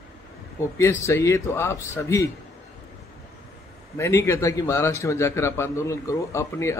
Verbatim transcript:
OPS चाहिए तो आप सभी, मैं नहीं कहता कि महाराष्ट्र में जाकर आप आंदोलन करो, अपने